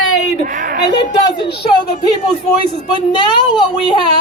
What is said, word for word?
and it doesn't show the people's voices. But now what we have